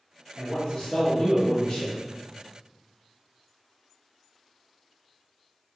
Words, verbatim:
And what does the soul do according to Shepherd?